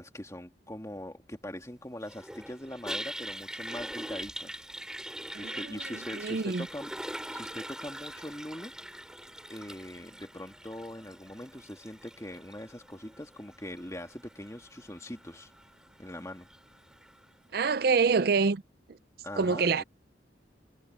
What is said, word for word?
que son como, que parecen como las astillas de la madera, pero mucho más delgaditas. Y, usted, y si, usted, si, usted toca, si usted toca mucho el lulo, eh, de pronto en algún momento usted siente que una de esas cositas como que le hace pequeños chuzoncitos en la mano. Ah, ok, ok. Como Ajá. que las